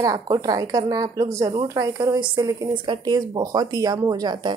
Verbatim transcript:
आपको ट्राई करना है आप लोग ज़रूर ट्राई करो इससे, लेकिन इसका टेस्ट बहुत ही यम हो जाता है।